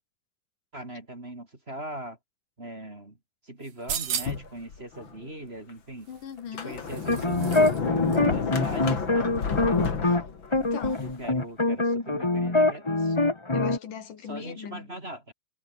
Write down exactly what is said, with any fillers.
Ah, né, também não ficar é, se privando, né, de conhecer essas ilhas, enfim, de Uhum. conhecer essas, essas cidades, né? Então, Eu quero, quero super me organizar pra isso. eu acho que dessa Só a gente primeira. marcar a data.